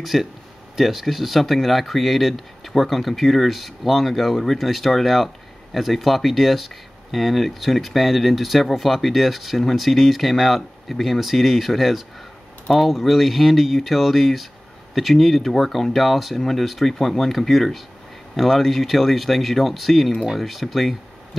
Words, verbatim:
Fix-It disk. This is something that I created to work on computers long ago. It originally started out as a floppy disk, and it soon expanded into several floppy disks, and when C Ds came out it became a C D. So it has all the really handy utilities that you needed to work on DOS and Windows three point one computers. And a lot of these utilities are things you don't see anymore. They're simply